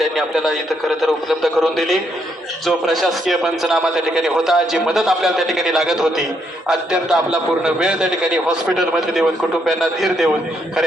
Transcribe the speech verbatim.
त्यांनी आपल्याला इथं खरं तर उपलब्ध करून दिली। जो प्रशासकीय पंचनामा त्या ठिकाणी होता, जी मदत आपल्याला त्या ठिकाणी लागत होती, अत्यंत आपला पूर्ण वेळ त्या ठिकाणी हॉस्पिटलमध्ये देऊन कुटुंबियांना धीर देऊन